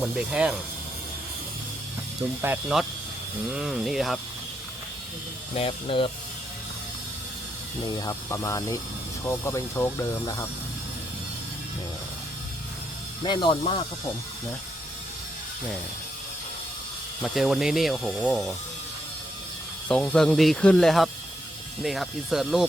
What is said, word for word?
ผลเบรกแห้งจุ่มแปดน็อตอืมนี่ครับแนบเนิบนี่ครับประมาณนี้โชคก็เป็นโชคเดิมนะครับแน่นอนมากครับผมนะแหมมาเจอวันนี้นี่โอ้โหทรงเซิงดีขึ้นเลยครับนี่ครับอินเสิร์ตรูป